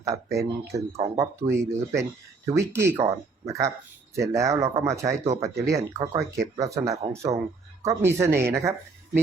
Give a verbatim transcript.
ตัดเป็นกึ่งของบ๊อบทวีหรือเป็นทวิกกี้ก่อนนะครับเสร็จแล้วเราก็มาใช้ตัวปัตเตอร์เลียนค่อยๆเก็บลักษณะของทรงก็มีเสน่ห์นะครับ